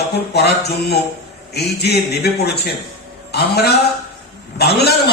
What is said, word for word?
দখল করার জন্য এই যে নেমে পড়েছেন, আমরা বাংলার